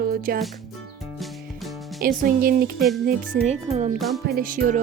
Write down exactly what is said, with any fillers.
olacak. En son yeniliklerin hepsini kanalımdan paylaşıyorum.